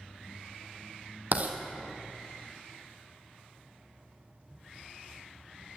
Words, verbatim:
(no speech)